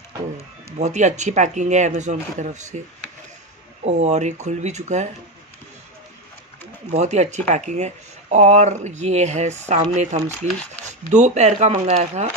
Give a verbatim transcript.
तो बहुत ही अच्छी पैकिंग है अमेज़ॉन की तरफ से, और ये खुल भी चुका है, बहुत ही अच्छी पैकिंग है। और ये है सामने थंब स्लीव, दो पैर का मंगाया था